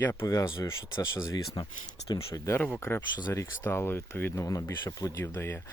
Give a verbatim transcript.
Я пов'язую, що це ще, звісно, з тим, що й дерево крепше за рік стало, відповідно, воно більше плодів дає.